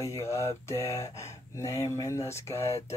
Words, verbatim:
You up there, name in the sky.